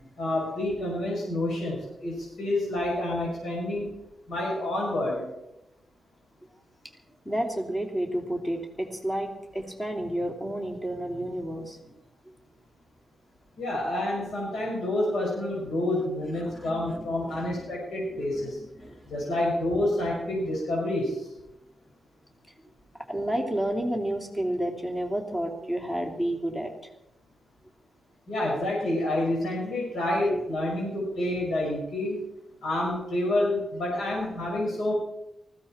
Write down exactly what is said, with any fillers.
uh, preconceived notions. It feels like I'm expanding my own world. That's a great way to put it. It's like expanding your own internal universe. Yeah, and sometimes those personal growth moments come from unexpected places, just like those scientific discoveries. Like learning a new skill that you never thought you had be good at. Yeah, exactly. I recently tried learning to play the ukulele. I'm trivial, but I'm having so